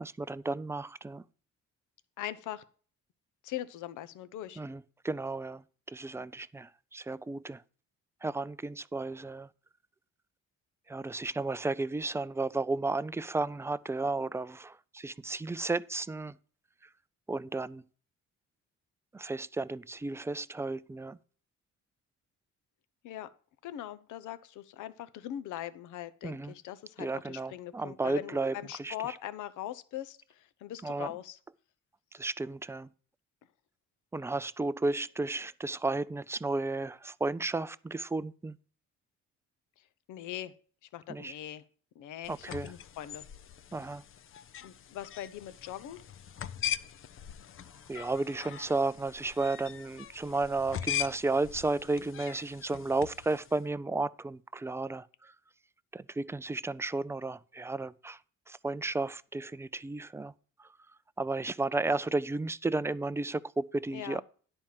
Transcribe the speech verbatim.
Was man dann dann macht, ja. Einfach Zähne zusammenbeißen und durch. Mhm, genau, ja. Das ist eigentlich 'ne sehr gute Herangehensweise, ja. Ja, oder sich noch mal vergewissern, wa warum er angefangen hat, ja, oder w sich 'n Ziel setzen und dann fest an dem Ziel festhalten, ja. Ja, genau, da sagst du's. Einfach drinbleiben halt, denke Mhm. ich. Das ist halt Ja, auch der genau. springende Am Punkt, weil Ball wenn du beim bleiben, richtig. Sport einmal raus bist, dann bist du Ja, raus. das stimmt, ja. Und hast du durch durch das Reiten jetzt neue Freundschaften gefunden? Ne, ich mache da Nicht? ne, ne, ich habe Okay. genug Freunde. Aha. Und was bei dir mit Joggen? Ja, würde ich schon sagen. Also, ich war ja dann zu meiner Gymnasialzeit regelmäßig in so 'nem Lauftreff bei mir im Ort und klar, da da entwickeln sich dann schon oder ja, da Freundschaft definitiv, ja. Aber ich war da eher so der Jüngste dann immer in dieser Gruppe, die die Ja.